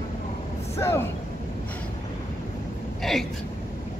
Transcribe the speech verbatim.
seven, eight,